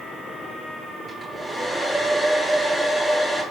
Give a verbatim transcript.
(no speech)